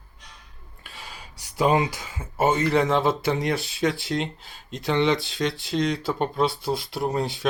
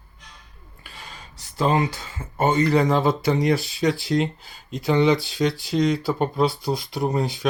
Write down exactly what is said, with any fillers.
Stąd o ile nawet ten jeż świeci i ten L E D świeci, to po prostu strumień światła